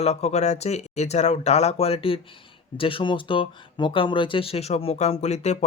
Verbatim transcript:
লক্ষ্য করা যাচ্ছে। এছাড়াও ডালা কোয়ালিটির যে সমস্ত মোকাম রয়েছে সেই সব মোকামগুলিতে